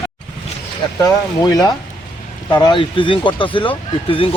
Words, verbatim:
একটা মহিলা তারা ইফটিজিং করতেছিল ইফটিজিং